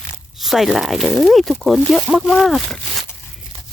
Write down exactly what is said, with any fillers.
ใส่หลายเลยทุกคนเยอะมาก